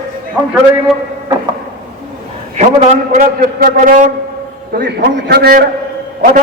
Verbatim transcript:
সংসদে সমাধান করার চেষ্টা করুন। যদি সংসদের